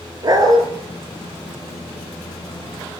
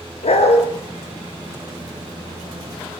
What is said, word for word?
(no speech)